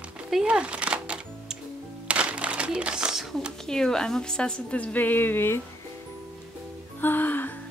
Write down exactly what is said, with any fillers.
But yeah, he's so cute. I'm obsessed with this baby. Ah.